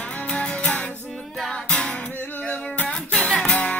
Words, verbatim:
I'm lost in the dark in the middle of a round.